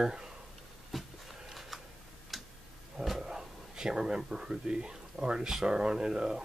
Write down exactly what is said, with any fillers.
Uh, can't remember who the artists are on it. Uh,